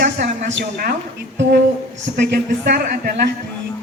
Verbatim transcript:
Secara nasional itu sebagian besar adalah di